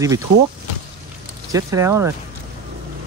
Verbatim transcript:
gì về thuốc chết thế nào rồi.